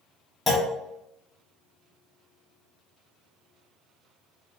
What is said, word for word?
(no speech)